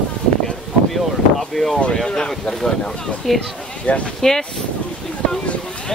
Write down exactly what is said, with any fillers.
I'll be alright. I'll be alright. I've never got to go now. Yes. Yes. Yes.